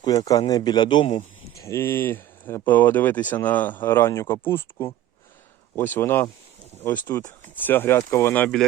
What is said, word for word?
яка не біля дому, і подивитися на ранню капустку. Ось вона, ось тут, ця грядка, вона біля